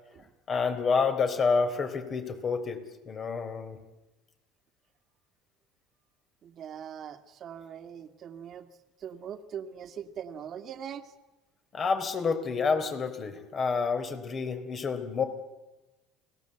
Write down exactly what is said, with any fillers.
And wow, that's a perfect way to put it. You know, Yeah, sorry to mute to move to music technology next. absolutely, absolutely. Uh, we should re- we should move